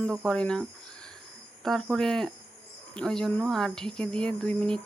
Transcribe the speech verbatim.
পছন্দ করে না, তারপরে ওই জন্য আর ঢেকে দিয়ে দুই মিনিট